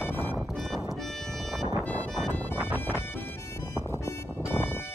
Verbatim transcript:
(no speech)